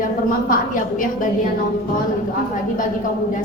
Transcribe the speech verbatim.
yang bermanfaat ya Bu ya bagi yang nonton gitu, apalagi bagi kaum muda